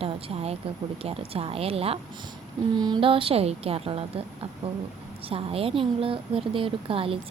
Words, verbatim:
കേട്ടോ ചായയൊക്കെ കുടിക്കാറ്. ചായയല്ല, ദോശ കഴിക്കാറുള്ളത്. അപ്പോൾ ചായ ഞങ്ങൾ വെറുതെ ഒരു കാലി